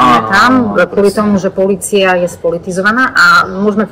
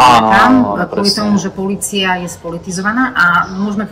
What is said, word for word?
tam, kvôli tomu, že polícia je spolitizovaná a môžeme